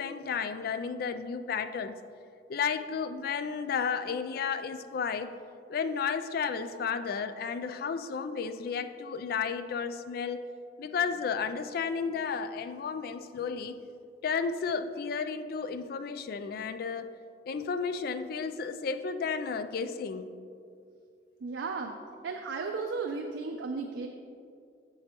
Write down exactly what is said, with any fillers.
spend time learning the new patterns, like uh, when the area is quiet, when noise travels farther, and how zombies react to light or smell. Because uh, understanding the environment slowly turns uh, fear into information, and uh, information feels safer than uh, guessing. Yeah, and I would also rethink communicate